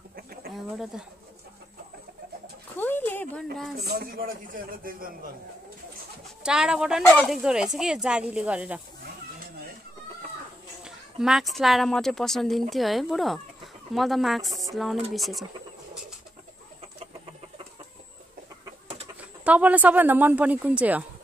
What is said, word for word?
यहाँबाट त खोइले भन्डास नजिकबाट खिचेर देख्दैन त टाढाबाट नि नदेख्दो रहेछ कि जालीले गरेर मास्क लाएर मात्रै पस्न दिन्थ्यो है बुढो म त मास्क लाउनै बिर्सेछु तपाईलाई सबैभन्दा मन पर्ने कुन चाहिँ हो